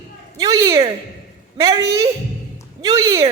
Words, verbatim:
New Year! Merry New Year!